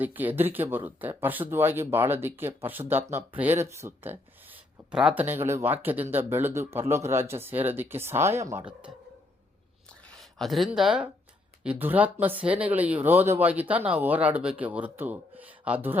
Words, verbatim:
ಅದಕ್ಕೆ ಹೆದರಿಕೆ ಬರುತ್ತೆ, ಪರಿಶುದ್ಧವಾಗಿ ಬಾಳೋದಕ್ಕೆ ಪರಿಶುದ್ಧಾತ್ಮ ಪ್ರೇರೇಪಿಸುತ್ತೆ, ಪ್ರಾರ್ಥನೆಗಳು ವಾಕ್ಯದಿಂದ ಬೆಳೆದು ಪರಲೋಕ ರಾಜ್ಯ ಸೇರೋದಕ್ಕೆ ಸಹಾಯ ಮಾಡುತ್ತೆ. ಅದರಿಂದ ಈ ದುರಾತ್ಮ ಸೇನೆಗಳ ವಿರೋಧವಾಗಿ ತಾ ನಾವು ಹೋರಾಡಬೇಕೇ ಹೊರತು ಆ ದುರ